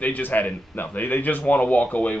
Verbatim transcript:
they just had it. No, they, they just want to walk away